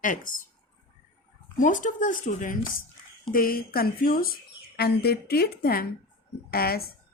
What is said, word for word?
eggs. Most of the students, they confuse and they treat them as